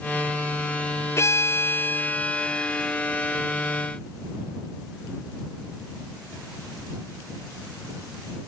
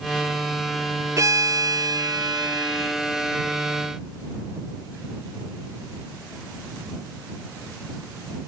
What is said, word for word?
(no speech)